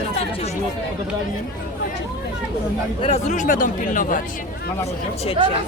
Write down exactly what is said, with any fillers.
Teraz róż będą pilnować. Ciecia.